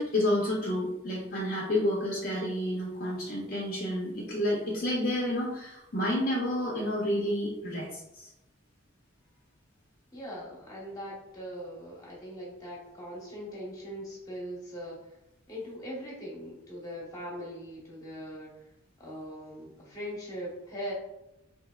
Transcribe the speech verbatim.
is also true. Like unhappy workers carry, you know, constant tension. It like it's like their, you know, mind never, you know, really rests. Yeah, and that uh, I think like that constant tension spills uh, into everything, to their family, to their um, friendship, health.